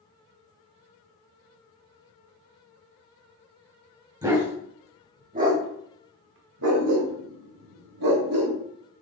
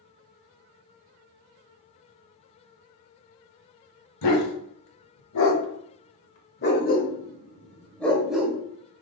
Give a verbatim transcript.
(no speech)